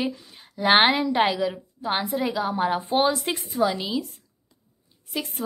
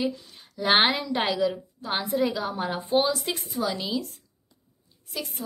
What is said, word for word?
Lion and tiger, तो answer रहेगा हमारा four. Six one is six